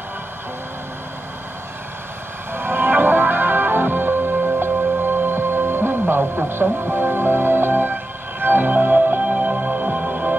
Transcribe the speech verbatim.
mang vào cuộc sống.